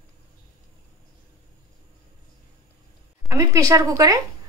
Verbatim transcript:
আমি প্রেসার কুকারে